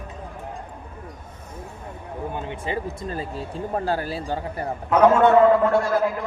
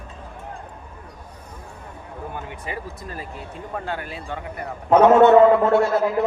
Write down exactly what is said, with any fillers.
మనం ఇటు సైడ్ కూర్చున్న తినుబండారాలు ఏం దొరకట్లేదు.